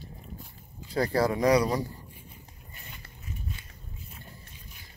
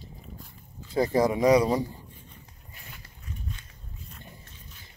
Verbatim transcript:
check out another one.